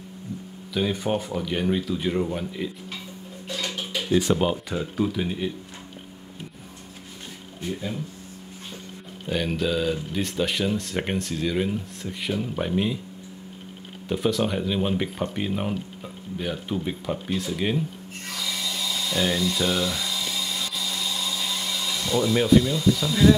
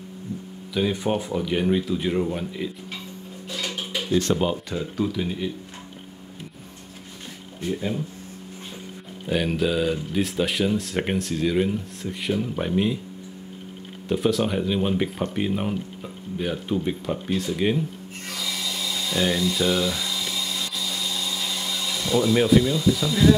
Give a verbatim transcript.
twenty-fourth of January two thousand eighteen. It's about uh, two twenty-eight A M and uh, this section, second cesarean section by me. The first one had only one big puppy. Now there are two big puppies again. And uh, oh, male or female? This one?